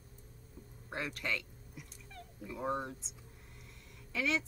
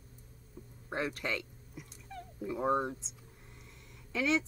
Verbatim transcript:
rotate words. And it's